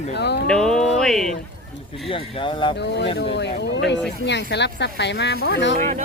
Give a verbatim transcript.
โดยโดยโดยโอ้ยสิอย่างสลับซับไปมาบ่เนาะ